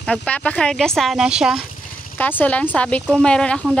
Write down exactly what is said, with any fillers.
Magpapakarga sana siya. Kaso lang sabi ko mayroon akong